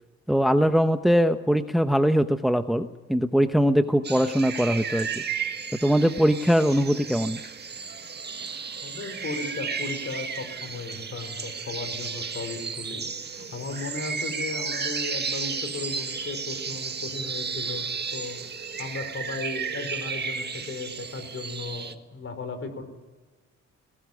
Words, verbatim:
তো আল্লাহর রহমতে পরীক্ষা ভালোই হতো ফলাফল, কিন্তু পরীক্ষার মধ্যে খুব পড়াশোনা করা হতো আর কি। তো তোমাদের পরীক্ষার অনুভূতি কেমন? আমাদের পরীক্ষা পরীক্ষা সবসময় ইনসান সব সবার জন্য সব স্কুলে। আমার মনে আছে যে আমাদের একবার উচ্চতর গণিতের প্রশ্ন অনেক কঠিন হয়েছিল। তো আমরা সবাই একজন আরেকজনের সাথে দেখার জন্য লাফালাফি করতাম।